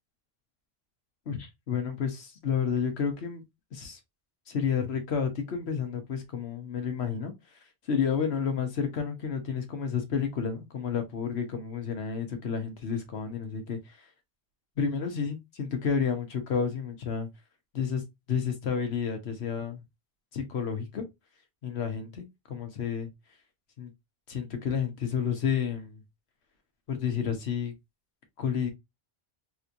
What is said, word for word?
Uy, bueno, pues la verdad yo creo que es- sería re caótico empezando pues como me lo imagino. Sería bueno, lo más cercano que uno tiene es como esas películas, ¿no? Como La Purga y cómo funciona eso, que la gente se esconde, no sé qué. Primero sí, siento que habría mucho caos y mucha desas- desestabilidad, ya sea psicológica en la gente, como se... sin- Siento que la gente solo se, por decir así,